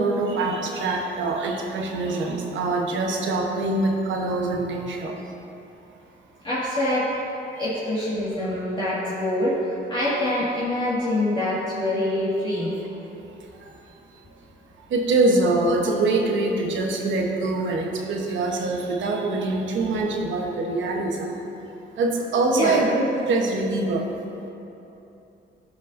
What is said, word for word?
lot of abstract uh, expressionisms, uh, just uh, playing with colors and texture. Abstract expressionism, that's bold. I can imagine that's very freeing. It is, uh, it's a great way to just let go and express yourself without worrying too much about the realism. It's also a good stress reliever.